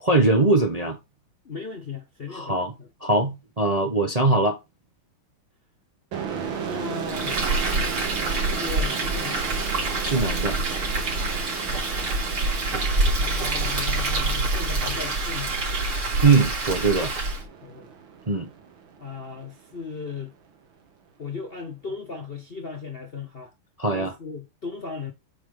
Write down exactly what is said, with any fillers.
换人物怎么样？没问题啊，随便换。好，好，呃，我想好了。嗯，是是男的。嗯，我这个。嗯。啊、是，我就按东方和西方先来分哈。他好呀。是东方人。